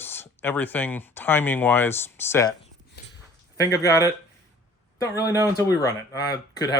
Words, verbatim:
everything timing-wise set. I think I've got it. Don't really know until we run it. I could have